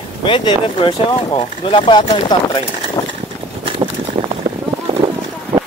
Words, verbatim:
Pwede, reverse. Ewan ko. Wala pa yata nagtatry.